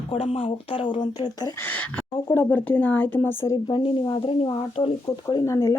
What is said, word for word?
ಕೊಡಮ್ಮ ಹೋಗ್ತಾರೆ ಅವರು ಅಂತ ಹೇಳ್ತಾರೆ. ನಾವು ಕೂಡ ಬರ್ತೀವಿ. ನಾ ಆಯ್ತಮ್ಮ ಸರಿ ಬನ್ನಿ ನೀವು, ಆದರೆ ನೀವು ಆಟೋಲಿ ಕೂತ್ಕೊಳ್ಳಿ, ನಾನೆಲ್ಲ